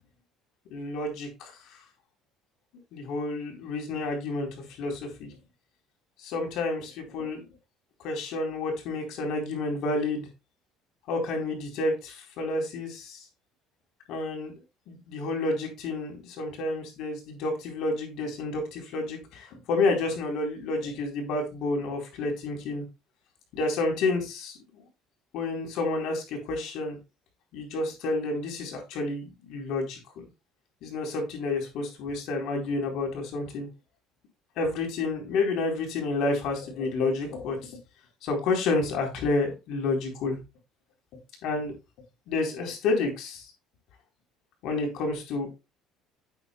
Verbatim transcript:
logic, the whole reasoning argument of philosophy. Sometimes people question what makes an argument valid, how can we detect fallacies, and the whole logic thing. Sometimes there's deductive logic, there's inductive logic. For me, I just know lo- logic is the backbone of clear thinking. There are some things when someone asks a question, you just tell them this is actually logical. It's not something that you're supposed to waste time arguing about or something. Everything, maybe not everything in life has to be with logic, but some questions are clear logical. And there's aesthetics when it comes to